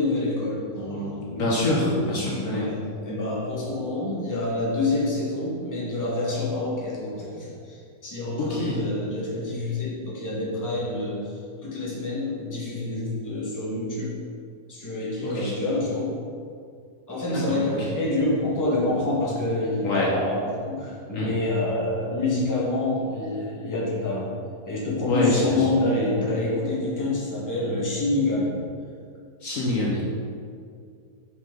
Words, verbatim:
nouvelle école, normalement. Bien sûr, bien sûr, ouais. Et bah, en ce moment, il y a la deuxième saison, mais de la version marocaine, qui est en train OK. de d'être diffusée. Donc il y a des primes, heu, toutes les semaines, diffusés juste, heu, sur YouTube, sur Équilibre OK. Info. En fait, ça va D'accord, être OK. très dur pour toi de comprendre parce qu'il parle Ouais. arabe et tout, Mmh. mais heu, musicalement, il il y a du talent et je te propose Ouais, c'est sûrement sûr. d'aller d'aller écouter quelqu'un qui s'appelle, heu, Shinigami. Shinigami.